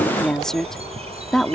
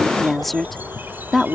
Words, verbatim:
he answered. That